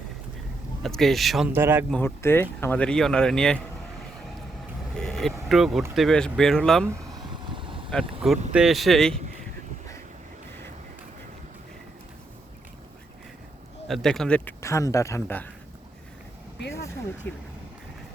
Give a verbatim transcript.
আজকে সন্ধ্যার আগ মুহূর্তে আমাদের ইয়নারে নিয়ে একটু ঘুরতে বেশ বের হলাম। আর ঘুরতে এসেই দেখলাম যে একটু ঠান্ডা ঠান্ডা